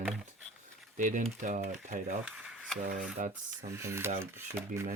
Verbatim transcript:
and they didn't uh, tie it up, so that's something that should be mentioned.